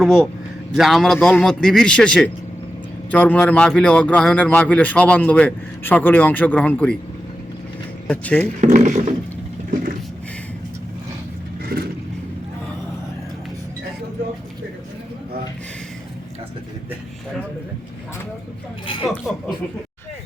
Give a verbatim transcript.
করব যে আমরা দলমত নির্বিশেষে চরমুনার মাহফিলে অগ্রহায়ণের মাহফিলে সবান্ধবে সকলে অংশগ্রহণ করি। আচ্ছা